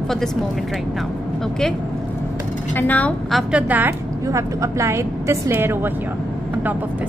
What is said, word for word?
for this moment right now. Okay, and now after that you have to apply this layer over here on top of this.